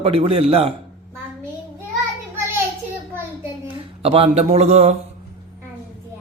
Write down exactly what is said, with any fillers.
അടിപൊളിയല്ല. അപ്പൊ അന്റെ മോളതോ?